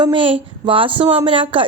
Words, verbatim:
ദൈവമേ, വാസുമാമൻ ആ